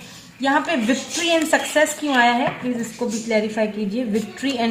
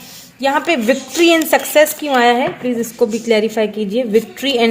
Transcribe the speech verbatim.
यहाँ पे victory and success क्यों आया है, प्लीज इसको भी क्लैरिफाई कीजिए। Victory and